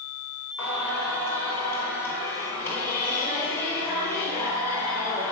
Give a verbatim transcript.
It has become the